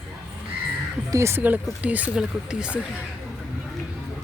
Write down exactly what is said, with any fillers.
കുട്ടീസുകൾ കുട്ടീസുകൾ കുട്ടീസുകൾ